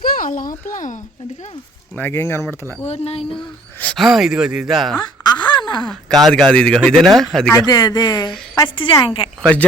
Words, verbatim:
లోపల నాకేం కనబడతలా. ఇదిగో ఇదా కాదు కాదు ఇదిగో ఇదేనా? అది అదే అదే ఫస్ట్ జాంకాయ ఫస్ట్